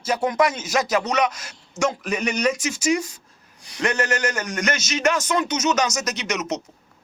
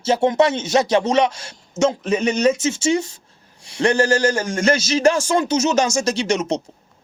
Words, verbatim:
qui accompagnent Jacques Yabula. Donc les, les, les Tiftif, les, les, les, les, les Jida sont toujours dans cette équipe de Lupopo.